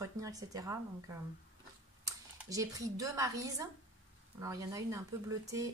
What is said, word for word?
retenir, et cetera. Donc, euh, j'ai pris deux Maryse. Alors, il y en a une un peu bleutée